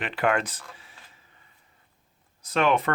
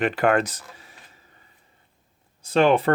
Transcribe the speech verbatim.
good cards. So for